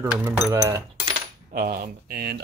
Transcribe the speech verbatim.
remember that. Um, and